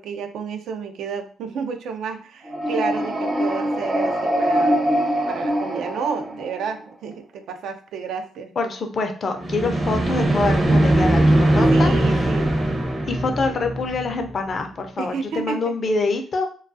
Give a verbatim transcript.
que ya con eso me queda mucho más claro de que puedo hacer así para, para la comida. No, de verdad, te pasaste, gracias. Por supuesto, quiero fotos de toda la comida de aquí, ¿no? Sí, sí. Y foto del repulgue de las empanadas, por favor. Yo te mando un videíto